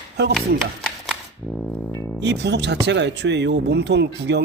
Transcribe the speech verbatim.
헐겁습니다. 이 부속 자체가 애초에 요 몸통 구경